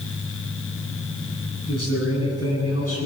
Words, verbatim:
Is there anything else